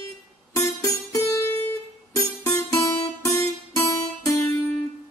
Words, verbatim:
(no speech)